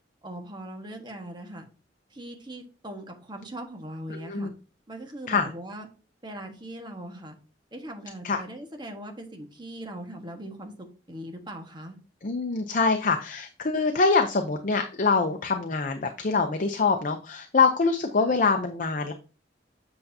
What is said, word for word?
อ๋อ พอเราเลือกงานน่ะค่ะ ที่ ที่ตรงกับความชอบของเรา ออืย่างเงี้ยม ค่ะ มันก็คือคเหมื่อนกับะ ว่า เวลาที่เราอะค่ะได้ทำงานคไป่ะ นั่นก็แสดงว่า เป็นสิ่งที่เราทำแล้วมีความสุข อย่างงี้หรือเปล่าคะ? อืม ใช่ค่ะ คือถ้าอย่างสมมุติเนี่ย เราทำงานแบบที่เราไม่ได้ชอบเนาะ เราก็รู้สึกว่า เวลามันนาน ล